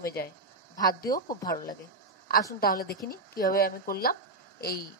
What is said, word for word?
হয়ে যায়, ভাত দিয়েও খুব ভালো লাগে। আসুন তাহলে দেখিনি কিভাবে আমি করলাম। এই